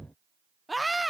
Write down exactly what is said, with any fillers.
(no speech)